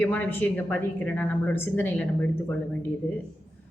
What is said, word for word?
முக்கியமான விஷயம் இங்கே பதிவிக்கிறேன்னா, நம்மளோட சிந்தனையில் நம்ம எடுத்துக்கொள்ள வேண்டியது,